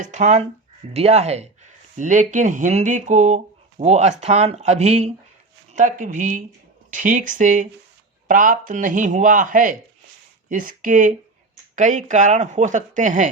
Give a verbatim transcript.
स्थान दिया है, लेकिन हिंदी को वो स्थान अभी तक भी ठीक से प्राप्त नहीं हुआ है। इसके कई कारण हो सकते हैं।